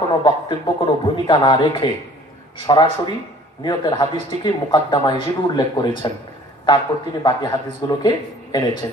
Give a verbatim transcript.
কোনো বক্তব্য কোনো ভূমিকা না রেখে সরাসরি নিয়তের হাদিসটিকে মুকাদ্দামা হিসেবে উল্লেখ করেছেন, তারপর তিনি বাকি হাদিসগুলোকে এনেছেন।